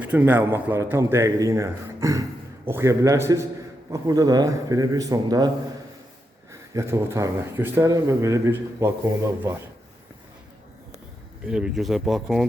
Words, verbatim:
bütün məlumatları tam dəqiqliyi ilə oxuya bilərsiniz. Bax, burada da belə bir sonda yataq otağını göstərirəm və belə bir balkonu da var. Belə bir gözəl balkonu